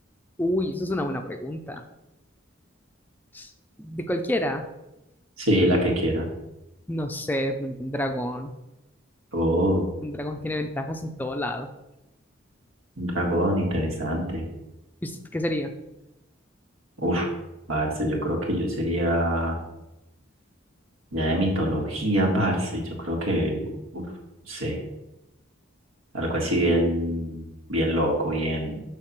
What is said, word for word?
Uy, eso es una buena pregunta. De cualquiera, Sí, la que quiera. no sé, un dragón. Un Oh, dragón tiene ventajas en todo lado. un dragón interesante. ¿Y usted qué sería? Uf, parce, yo creo que yo sería, ya de mitología, parce, yo creo que, uf, sé, algo así bien, bien loco, bien.